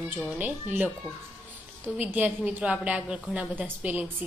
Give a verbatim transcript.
જો અને લખો। તો વિદ્યાર્થી મિત્રો આપણે આગળ ઘણા બધા સ્પેલિંગ